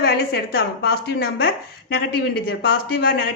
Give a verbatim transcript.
values எடுத்தாலும் positive number negative integer positive or negative